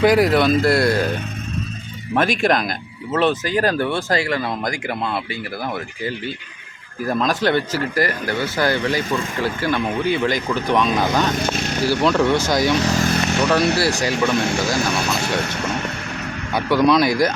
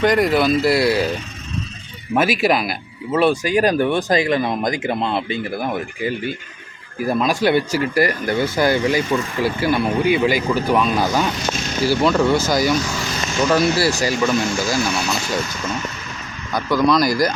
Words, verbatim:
பேர் இதை வந்து மதிக்கிறாங்க. இவ்வளோ செய்கிற அந்த விவசாயிகளை நம்ம மதிக்கிறோமா அப்படிங்கிறது தான் ஒரு கேள்வி. இதை மனசில் வச்சுக்கிட்டு இந்த விவசாய விளைபொருட்களுக்கு நம்ம உரிய விலை கொடுத்து வாங்கினா தான் இது போன்ற விவசாயம் தொடர்ந்து செயல்படும் என்பதை நம்ம மனசில் வச்சுக்கணும். அற்புதமான இது.